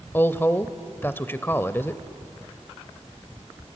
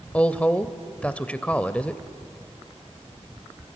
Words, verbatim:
Old hole? That's what you call it, is it?